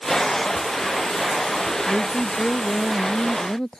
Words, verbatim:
As you breathe in, a little